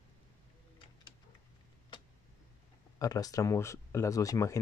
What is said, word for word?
Arrastramos las dos imágenes